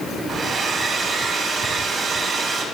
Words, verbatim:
(no speech)